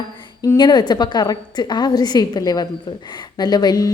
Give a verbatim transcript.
ഇങ്ങനെ വെച്ചപ്പോൾ കറക്റ്റ് ആ ഒരു ഷേപ്പല്ലേ വന്നത്. നല്ല വലിയ